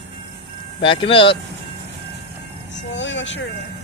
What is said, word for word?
Backing up. Slowly but surely.